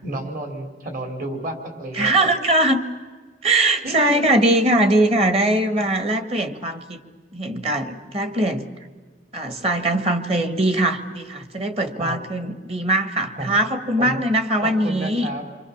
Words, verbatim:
น้องนนชนนดูบ้างครับเพลงค่ะ ล่าสุด ค่ะใช่ค่ะดีค่ะดีค่ะได้มาแลกเปลี่ยนความคิดเห็นกันแลกเปลี่ยนเอ่อสไตล์การฟังเพลงดีค่ะดีค่ะจะได้เปิดครับกว้างขึ้นดีมากค่ะครับค่ะขอบคุณผมมากเลยนะคะขอบคุณวันนี้นะครับ